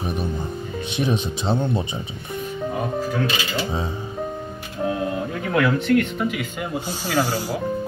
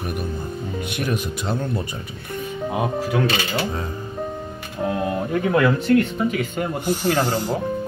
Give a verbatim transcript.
그래도 막 실에서 잠을 못 잘 정도. 아, 그 정도예요? 네. 어, 여기 뭐 염증이 있었던 적 있어요? 뭐 통풍이나 그런 거?